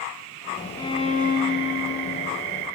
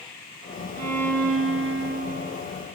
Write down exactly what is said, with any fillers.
(no speech)